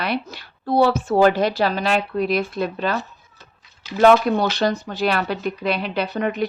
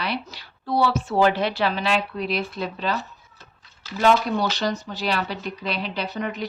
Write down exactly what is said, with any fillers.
Two of sword है, Gemini, Aquarius, Libra. Block emotions मुझे यहाँ पे दिख रहे हैं, डेफिनेटली